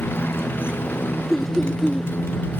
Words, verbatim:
(no speech)